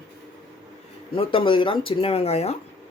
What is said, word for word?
நூற்றம்பது கிராம் சின்ன வெங்காயம்,